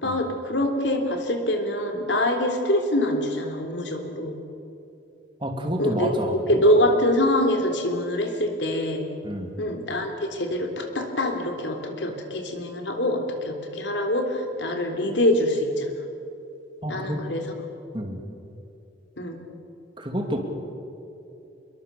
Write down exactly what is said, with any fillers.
아 그렇게 봤을 때면 나에게 스트레스는 안 주잖아 업무적으로. 아 그것도 응 내가 맞아. 그렇게 너 같은 상황에서 질문을 했을 때 음. 응 나한테 제대로 딱딱딱 이렇게 어떻게, 어떻게 진행을 하고 어떻게, 어떻게 하라고 나를 리드해 줄 수 있잖아. 아 나는 그 그래서 음. 응. 그것도